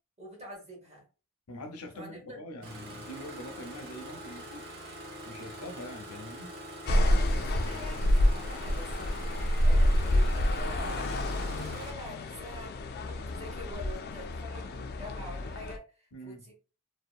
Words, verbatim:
وبتعذبها. ما حدش هيختار برضه فهنفضل اه يعني دي برضه رقم معايا زي ما انت المفروض مش هيختارها يعني فاهمني؟ لا بس آه، تخيل نفسها بعد ما تذاكر ولا انت تتخرج من الجامعة ولا حاجة مم. وتسيب